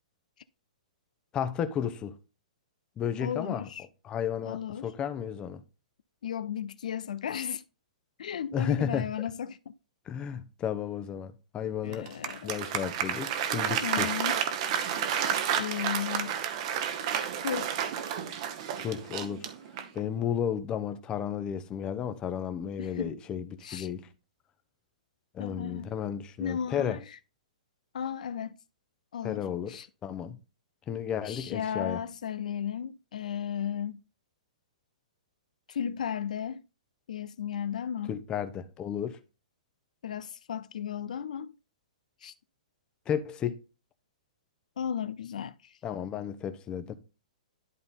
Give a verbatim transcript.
Tahta kurusu. Böcek ama Olur. hayvana Olur. sokar mıyız onu? Yok, bitkiye sokarız. Tabii ki de hayvana sok. Tamam o zaman. Hayvanı da Ee, işaretledik. Şimdi bitki. tamam. Hmm, Turp. Turp olur. Benim Muğla'lı damar tarhana diyesim geldi ama tarhana meyve de şey bitki değil. Hmm, Aa, hemen ne düşünüyorum. var? Tere. Aa, evet. Tere Olur. olur. Tamam. Şimdi geldik Eşya eşyaya. söyleyelim. Ee, tül perde diyesim geldi ama Tülperde olur. biraz sıfat gibi oldu ama Tepsi. olur, güzel. Tamam ben de tepsi dedim.